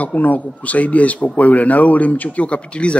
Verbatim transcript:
hakuna wa kukusaidia isipokuwa yule, na wewe ulimchukia ukapitiliza